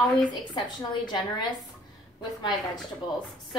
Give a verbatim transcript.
always exceptionally generous with my vegetables. So